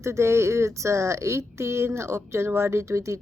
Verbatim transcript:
Today it's uh, eighteenth of January twenty